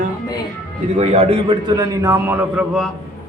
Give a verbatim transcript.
ఇదిగో ఈ అడుగు పెడుతున్న నీ నామంలో ప్రభువా